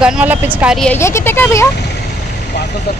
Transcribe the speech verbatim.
Gun वाला पिचकारी है। ये कितने का है भैया?